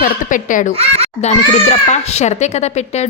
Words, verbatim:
షరతు పెట్టాడు. దానికి రుద్రప్ప షరతే కదా పెట్టాడు,